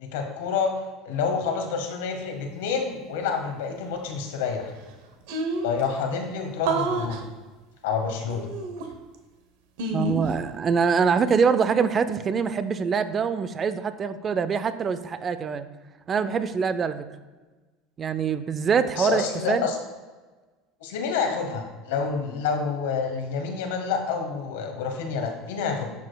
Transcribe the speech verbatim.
دي كانت كوره اللي هو خلاص برشلونه يفرق باثنين ويلعب بقيه الماتش مستريح، ضيعها ديمبلي وترد على برشلونه. هو انا انا على فكره دي برضه حاجه من الحاجات اللي تخليني ما احبش اللاعب ده ومش عايزه حتى ياخد كوره ذهبيه حتى لو يستحقها كمان. انا ما بحبش اللاعب ده على فكره، يعني بالذات حوار الاحتفال. اصل مين هياخدها؟ لو لو يمين يامال لا ورافينيا لا، مين هياخدها؟